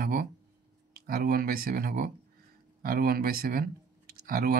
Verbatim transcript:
হবো আর ওয়ান বাই সেভেন হবো আর ওয়ান বাই সেভেন আর ওয়ান